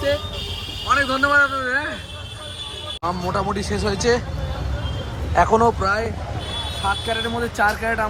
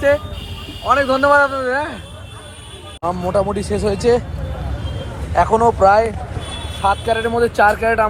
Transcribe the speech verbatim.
দেখতে, অনেক ধন্যবাদ আপনাদের। হ্যাঁ আম মোটামুটি শেষ হয়েছে, এখনো প্রায় সাত ক্যারেটের মধ্যে চার ক্যারেট